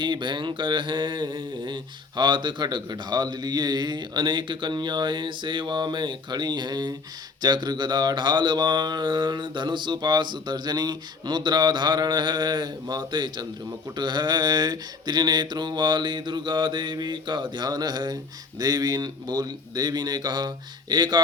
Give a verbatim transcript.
ही भयंकर हैं। हाथ खड्ग ढाल लिए अनेक कन्याएं सेवा में खड़ी हैं। चक्र गदा ढाल बाण धनुष पास तर्जनी मुद्रा धारण है। माथे चंद्र मुकुट है। त्रिनेत्रों वाली दुर्गा देवी का ध्यान है। देवी बोल देवी ने कहा, एक